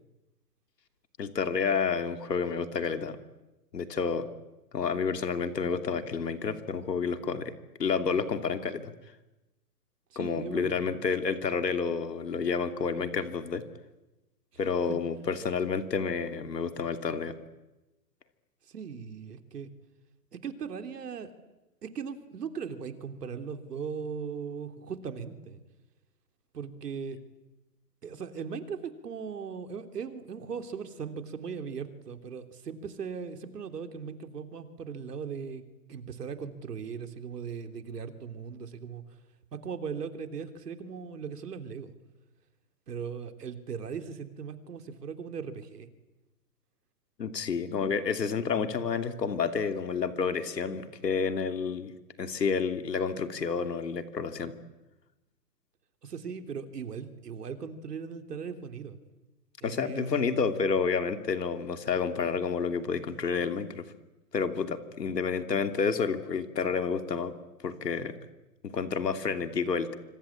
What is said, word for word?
El Terrea es un juego que me gusta caleta. De hecho, como a mí personalmente me gusta más que el Minecraft, que es un juego que los, co- los dos los comparan caleta. Sí, Como yo, literalmente el, el Terraria lo, lo llaman como el Minecraft dos D. Pero como personalmente me, me gusta más el Terraria. sí, es que, es que el Terraria, es que no, no creo que podáis comparar los dos justamente, porque, eh, o sea, el Minecraft es como, es, es un, es un juego super sandbox, es muy abierto, pero siempre se, siempre he notado que el Minecraft va más por el lado de empezar a construir, así como de, de crear tu mundo, así como, más como por el lado creativo, que sería como lo que son los Lego. Pero el Terraria se siente más como si fuera como un R P G. Sí, como que se centra mucho más en el combate, como en la progresión, que en el, en sí el, la construcción o en la exploración. O sea, sí, pero igual, igual construir en el Terraria es bonito. O sea, es Es, bonito, pero obviamente no, no se va a comparar como lo que podéis construir en el Minecraft. Pero puta, independientemente de eso, el, el Terraria me gusta más porque encuentro más frenético el,